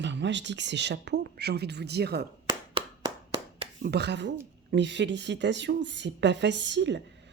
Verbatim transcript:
Ben moi, je dis que c'est chapeau. J'ai envie de vous dire euh, bravo, mes félicitations, c'est pas facile.